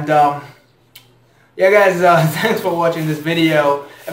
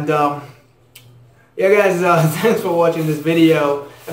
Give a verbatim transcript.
And um, yeah guys, uh, thanks for watching this video.